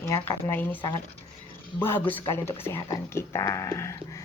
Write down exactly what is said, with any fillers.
ya, karena ini sangat bagus sekali untuk kesehatan kita.